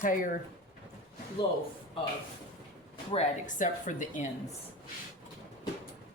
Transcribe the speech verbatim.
entire loaf of bread except for the ends.